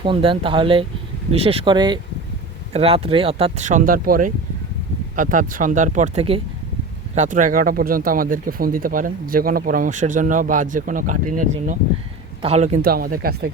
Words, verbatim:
phone দেন তাহলে বিশেষ করে রাত্রে অর্থাৎ সন্ধ্যার পরে অর্থাৎ সন্ধ্যার পর থেকে রাত্র এগারোটা পর্যন্ত আমাদেরকে ফোন দিতে পারেন যে কোনো পরামর্শের জন্য বা যে কোনো কাটিংয়ের জন্য, তাহলে কিন্তু আমাদের কাছ থেকে